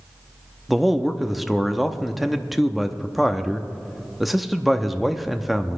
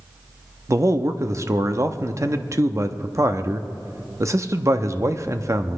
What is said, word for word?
The whole work of the store is often attended to by the proprietor, assisted by his wife and family.